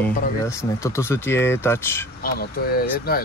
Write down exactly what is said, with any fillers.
Jasné, toto sú tie touch. Áno, to je jedno aj